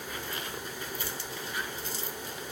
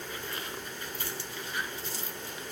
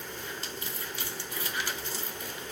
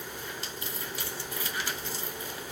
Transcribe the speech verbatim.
(no speech)